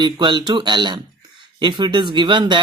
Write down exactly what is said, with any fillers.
equal to ln. If it is given that